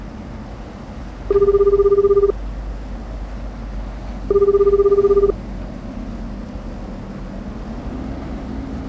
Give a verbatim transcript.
(no speech)